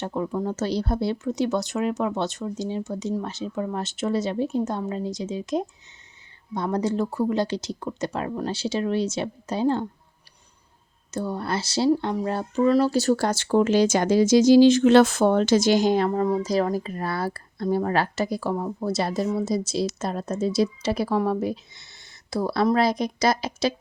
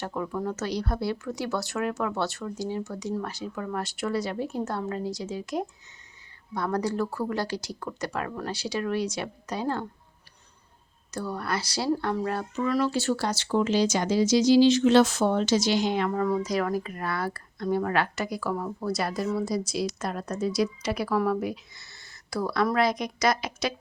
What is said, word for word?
চেষ্টা করব না। তো এভাবে প্রতি বছরের পর বছর, দিনের পর দিন, মাসের পর মাস চলে যাবে, কিন্তু আমরা নিজেদেরকে বা আমাদের লক্ষ্যগুলোকে ঠিক করতে পারবো না, সেটা রয়ে যাবে, তাই না? তো আসেন আমরা পুরনো কিছু কাজ করলে যাদের যে জিনিসগুলো ফল্ট, যে হ্যাঁ আমার মধ্যে অনেক রাগ, আমি আমার রাগটাকে কমাবো, যাদের মধ্যে জেদ তারা তাদের জেদটাকে কমাবে। তো আমরা এক একটা একটা